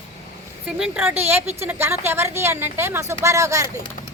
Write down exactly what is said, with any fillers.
Cement road వేయించిన ఘనత ఎవరిది అని అంటే మా సుబ్బారావు గారిది.